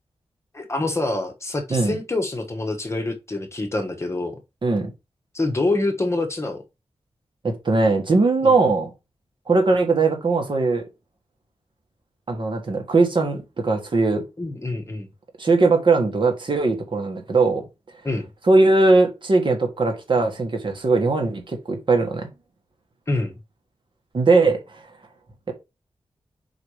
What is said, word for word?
あのさ、さっき宣うん、教師の友達がいるっていうの聞いたんだけど、うん。それどういう友達なの？えっとね、自分うん。の、これから行く大学もそういう、あの、なんていうんだろう、クリスチャンとかそういううんうん宗教バックグラウンドが強いところなんだけど、うん。そういう地域のとこから来た宣教師がすごい日本に結構いっぱいいるのね。うん。で、